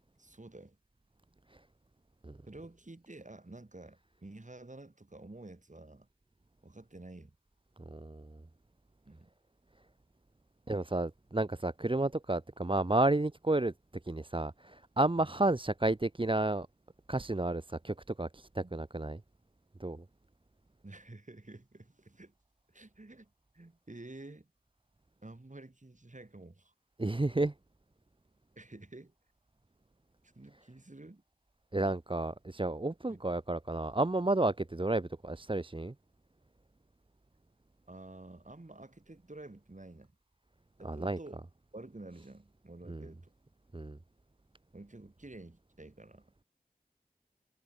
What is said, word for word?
そうだよ。それを聞いて、あ、なんか、ミーハーだなとか思うやつは、分かってないよ。うん。でもさ、なんかさ、車とかってか、まあ、周りに聞こえる時にさ、あんま反社会的な歌詞のあるさ、曲とか聞きたくなくない？どええあんまり気にしないかも。う？えええそんな気にする？え、なんか、じゃあ、オープンカーやからかな。あんま窓開けてドライブとかしたりしん？ああー、あんま開けてドライブってないな。だっあ、て音ないか。悪くなるじゃん。窓うん。開けると。うん。俺結構綺麗に聞きたいから。